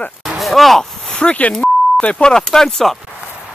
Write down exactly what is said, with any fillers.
Oh, freaking they put a fence up.